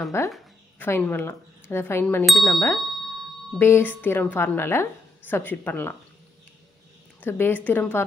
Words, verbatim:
நம்ம ஃபைண்ட் பண்ணலாம். அதை ஃபைண்ட் பண்ணிவிட்டு நம்ம பேஸ் தியரம் ஃபார்முலாவில் சப்ஸ்டிட்யூட் பண்ணலாம். So base theorem formula